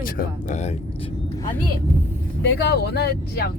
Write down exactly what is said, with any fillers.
참, 아이고 참. 아니 내가 원하지 않고